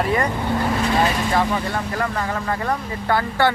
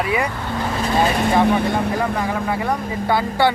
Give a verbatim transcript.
দাঁড়িয়ে গেলাম গেলাম না গেলাম না গেলাম টান টান